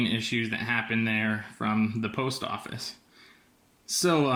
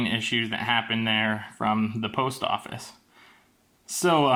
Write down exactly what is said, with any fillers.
issues that happened there from the post office. So